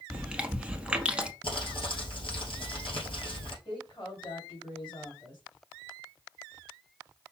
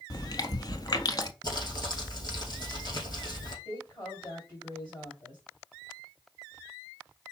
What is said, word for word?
Kate called Doctor Gray's office.